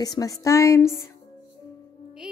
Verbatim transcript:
Christmas times.